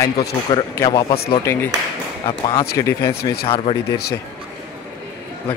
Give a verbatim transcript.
इनको छोकर क्या वापस लौटेंगे। पाँच के डिफेंस में चार बड़ी देर से